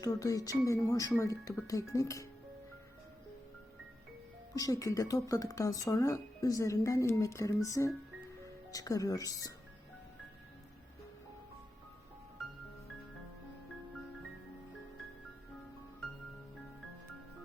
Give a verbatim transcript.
durduğu için benim hoşuma gitti bu teknik. Bu şekilde topladıktan sonra üzerinden ilmeklerimizi çıkarıyoruz.